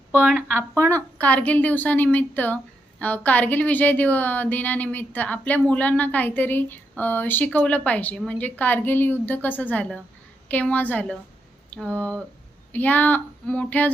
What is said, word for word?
पण आपण कारगिल दिवसानिमित्त कारगिल विजय दिव दिनानिमित्त आपल्या मुलांना काहीतरी शिकवलं पाहिजे. म्हणजे कारगिल युद्ध कसं झालं, केव्हा झालं, ह्या मोठ्या